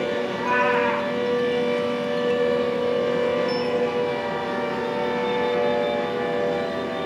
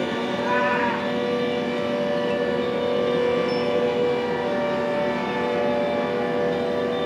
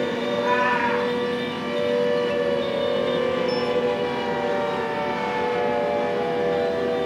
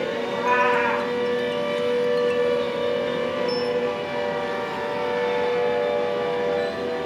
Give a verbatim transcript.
(no speech)